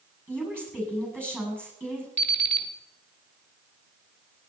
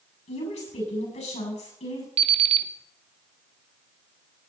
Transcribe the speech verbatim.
You were speaking of the shelves. It is